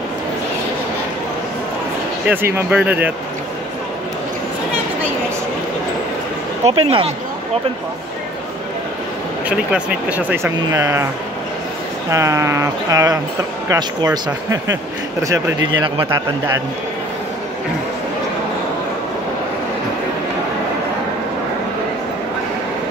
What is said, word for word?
Yeah, si Ma'am Bernadette. Sarado ba yung restroom? Open, ma'am. Open po. Actually, classmate ko siya sa isang uh, uh, uh, crash course. Ha? Pero syempre, hindi niya na ako matatandaan.